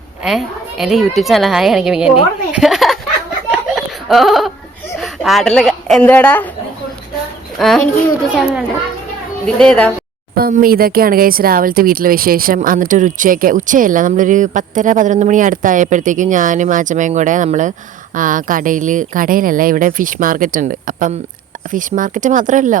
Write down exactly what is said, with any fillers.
ഏഹ് എൻ്റെ YouTube channel hi കാണിക്കാൻ വേണ്ടി. ഓ ആടലൊക്കെ എന്താടാ ഇതിൻ്റെ ഏതാ? അപ്പം ഇതൊക്കെയാണ് ഗൈസ് രാവിലത്തെ വീട്ടിലെ വിശേഷം. എന്നിട്ടൊരു ഉച്ചയൊക്കെ ഉച്ചയല്ല നമ്മളൊരു പത്തര പതിനൊന്ന് മണി അടുത്തായപ്പോഴത്തേക്കും ഞാനും ആച്ചമ്മയും കൂടെ നമ്മൾ കടയിൽ കടയിലല്ല ഇവിടെ ഫിഷ് മാർക്കറ്റ് ഉണ്ട്. അപ്പം ഫിഷ് മാർക്കറ്റ് മാത്രമല്ല